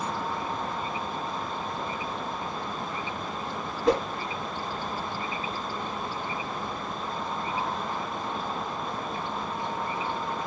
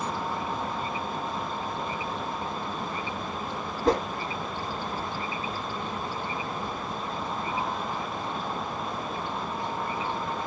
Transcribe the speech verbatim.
(no speech)